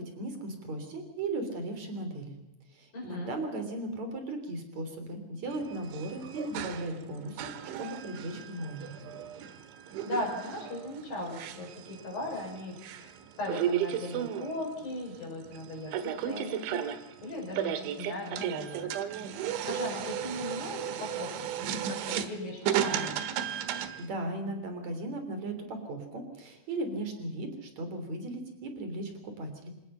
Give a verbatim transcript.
в низком спросе или устаревшей модели. Иногда магазины пробуют другие способы, делают наборы или добавляют бонусы, чтобы привлечь внимание. Да, я замечала, что такие товары, они ставят выберите сумму. Полки, делают иногда яркие. Ознакомьтесь с информацией. Подождите, операция выполняется. Да, иногда магазины обновляют упаковку или внешний вид, чтобы выделить и привлечь покупателей.